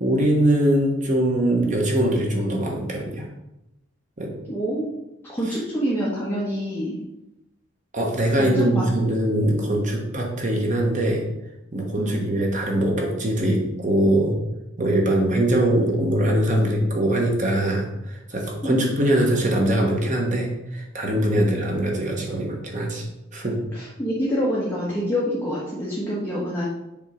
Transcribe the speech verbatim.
우리는 좀 여직원들이 좀 더 많은 편이야. 오, 건축 쪽이면 당연히 어, 내가 있는 완전 많은, 부서는 건축 파트이긴 한데, 뭐 건축 음, 이외에 다른 뭐 복지도 있고, 뭐 일반 뭐 행정 업무를 하는 사람도 있고 하니까, 그래서 건축 음. 분야는 사실 남자가 많긴 한데, 다른 분야들은 아무래도 여직원이 많긴 하지. 얘기 들어보니까 대기업인 것 같은데 중견기업은 아니고.